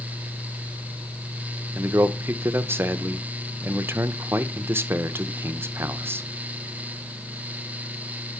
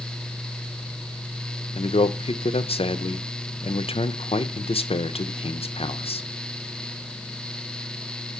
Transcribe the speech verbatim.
And the girl picked it up sadly, and returned quite in despair to the King's palace.